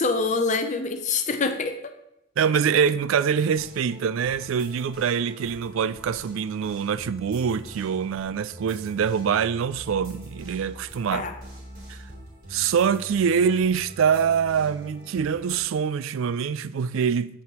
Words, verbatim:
Tô levemente estranho. Não, mas é, no caso ele respeita, né? Se eu digo pra ele que ele não pode ficar subindo no notebook ou na- nas coisas e derrubar, ele não sobe. Ele é acostumado. É. Só que ele está me tirando o sono ultimamente porque ele